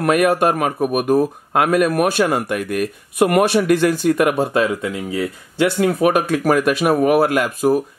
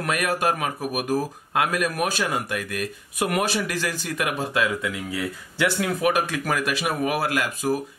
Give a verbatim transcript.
ಮೈ avatar ಮಾಡ್ಕೋಬಹುದು. ಆಮೇಲೆ motion ಅಂತ ಇದೆ. ಸೊ ಮೋಷನ್ ಡಿಸೈನ್ಸ್ ಈ ತರ ಬರ್ತಾ ಇರುತ್ತೆ ನಿಮ್ಗೆ. ಜಸ್ಟ್ ನಿಮ್ ಫೋಟೋ ಕ್ಲಿಕ್ ಮಾಡಿದ ತಕ್ಷಣ ಓವರ್ ಲ್ಯಾಪ್ಸು